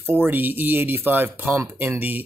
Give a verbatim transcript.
forty E eighty-five pump in the